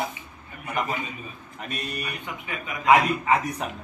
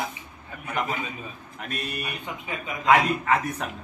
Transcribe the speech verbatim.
फटाफट आणि आधी आधी सांगा.